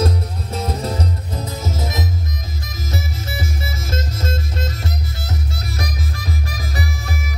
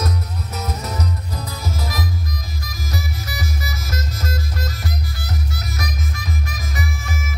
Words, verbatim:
(no speech)